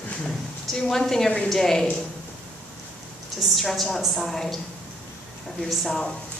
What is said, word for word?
Do one thing every day to stretch outside of yourself.